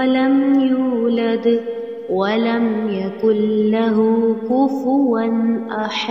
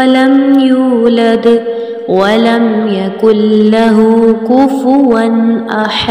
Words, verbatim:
ولم يولد ولم يكن له كفوا أحد.